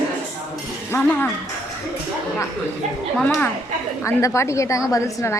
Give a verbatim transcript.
மாமா மாமா அந்த பாட்டி கேட்டாங்க, பதில் சொன்னாங்க.